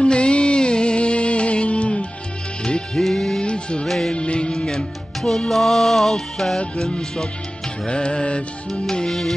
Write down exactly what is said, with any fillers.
It is raining and full of wagons of destiny.